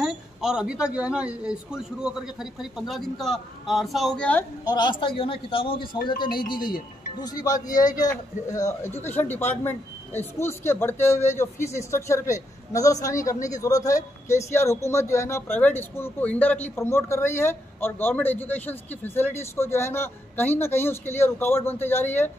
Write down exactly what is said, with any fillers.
और अभी तक जो है ना स्कूल शुरू होकर के करीब करीब पंद्रह दिन का अरसा हो गया है और आज तक जो है ना किताबों की सहूलतें नहीं दी गई है। दूसरी बात यह है कि एजुकेशन डिपार्टमेंट स्कूल्स के बढ़ते हुए जो फीस स्ट्रक्चर पे नज़रसानी करने की ज़रूरत है। केसीआर हुकूमत जो है ना प्राइवेट स्कूल को इनडायरेक्टली प्रमोट कर रही है और गवर्नमेंट एजुकेशन की फैसिलिटीज़ को जो है ना कहीं ना कहीं उसके लिए रुकावट बनते जा रही है।